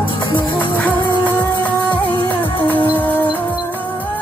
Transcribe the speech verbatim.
(no speech)